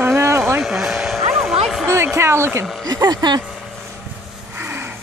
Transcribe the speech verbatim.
I mean, I don't like that. I don't like that. Look at that cow looking.